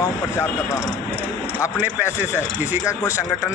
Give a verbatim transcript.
प्रचार कर रहा हूँ अपने पैसे से, किसी का कोई संगठन